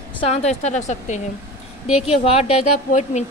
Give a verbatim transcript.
शांत अवस्था रख सकते हैं। देखिए what does the poet mean.